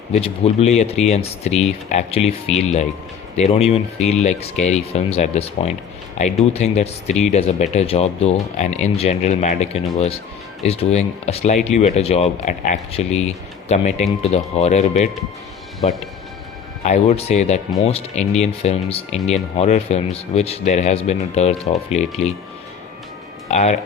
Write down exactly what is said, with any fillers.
which Bhool Bhulaiya three and three actually feel like. They don't even feel like scary films at this point. I do think that three does a better job though, and in general Maddock Universe is doing a slightly better job at actually committing to the horror bit. But I would say that most Indian films, Indian horror films, which there has been a dearth of lately, are